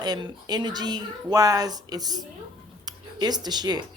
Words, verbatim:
and energy wise, it's it's the shit.